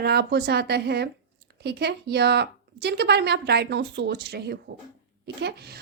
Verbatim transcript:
खराब हो जाता है, ठीक है, या जिनके बारे में आप राइट नाउ सोच रहे हो, ठीक है।